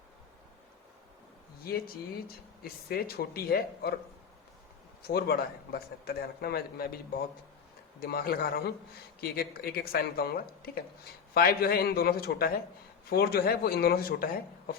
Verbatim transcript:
ये चीज इससे छोटी है और फोर बड़ा है, बस इतना ध्यान रखना। मैं मैं भी बहुत दिमाग लगा रहा हूँ कि एक एक एक एक साइन बताऊंगा, ठीक है। फाइव जो है इन दोनों से छोटा है, फोर जो है वो इन दोनों से छोटा है, और